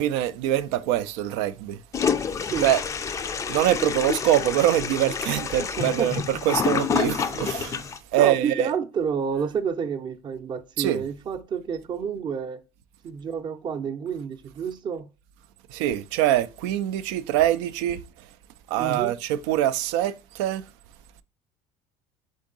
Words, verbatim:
fine diventa questo il rugby. Beh, non è proprio lo scopo, però è divertente per, per questo motivo. No, più che altro, lo sai cos'è che mi fa impazzire? Sì. Il fatto che comunque si gioca quando? In quindici, giusto? Sì, cioè quindici, tredici, uh, mm-hmm. c'è pure a sette.